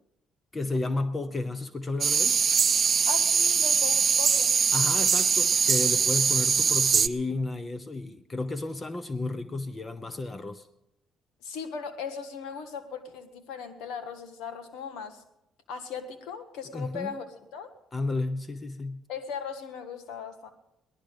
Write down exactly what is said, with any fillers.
que se llama Poke. ¿Has escuchado hablar de él? Ah, sí, los de Poke. Ajá, exacto, que le puedes poner tu proteína y eso, y creo que son sanos y muy ricos y llevan base de arroz. Sí, pero eso sí me gusta porque es diferente el arroz, es arroz como más asiático, que es como Ujú. pegajosito. Ándale, sí, sí, sí. Ese arroz sí me gusta bastante.